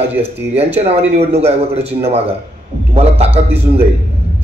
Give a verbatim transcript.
असतील यांच्या नावाने निवडणूक आयोगाकडे चिन्ह मागा, तुम्हाला ताकद दिसून जाईल.